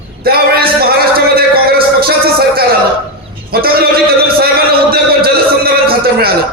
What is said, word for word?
त्यावेळेस महाराष्ट्रामध्ये काँग्रेस पक्षाचं सरकार आलं, पतंगरावजी कदम साहेबांना उद्योग व जलसंधारण खातं मिळालं.